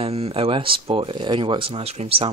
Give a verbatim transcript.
um, O S, but it only works on ice cream sandwich.